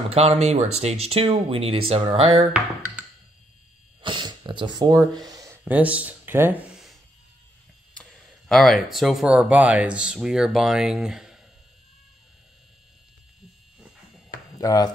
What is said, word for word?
economy, we're at stage two. We need a seven or higher. That's a four. Missed. Okay. All right. So for our buys, we are buying uh,